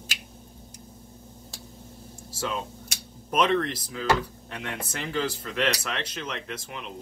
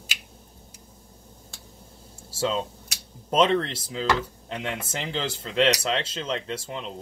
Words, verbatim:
So, buttery smooth, and then same goes for this. I actually like this one a